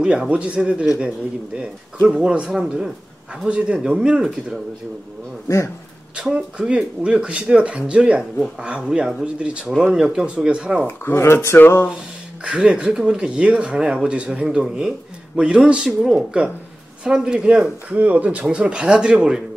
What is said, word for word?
우리 아버지 세대들에 대한 얘기인데 그걸 보고 나서 사람들은 아버지에 대한 연민을 느끼더라고요, 대부분. 네. 청, 그게 우리가 그 시대와 단절이 아니고 아 우리 아버지들이 저런 역경 속에 살아왔고 그렇죠. 그래 그렇게 보니까 이해가 가네 아버지의 저 행동이 뭐 이런 식으로 그러니까 사람들이 그냥 그 어떤 정서를 받아들여 버리는 거예요.